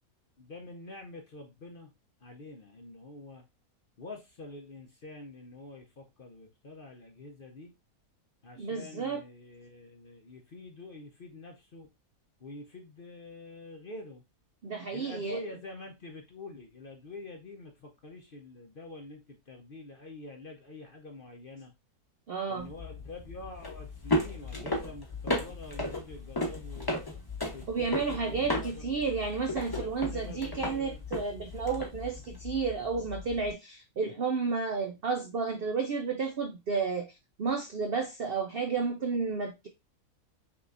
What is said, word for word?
ده من نعمة ربنا علينا ان هو وصل الانسان ان هو يفكر ويخترع الاجهزة دي عشان بالظبط. يفيده يفيد نفسه ويفيد غيره. ده الأدوية حقيقي. زي ما انت بتقولي، الأدوية دي ما تفكريش الدواء اللي انت بتاخديه لأي علاج أي حاجة معينة، ان اه. هو ده بيقعد سنين وأجهزة متطورة ويقعدوا يجربوا وبيعملوا الدواء حاجات كتير، يعني مثلا الانفلونزا دي كانت بتموت ناس كتير اول ما طلعت. الحمى، الحصبة، انت دلوقتي بتاخد مصل بس او حاجة ممكن ما